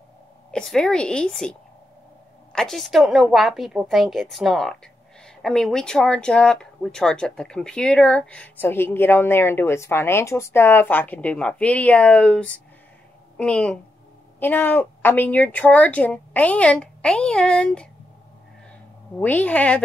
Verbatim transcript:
It's very easy. I just don't know why people think it's not. I mean, we charge up, we charge up the computer so he can get on there and do his financial stuff. I can do my videos. I mean, you know, I mean, you're charging, and, and we have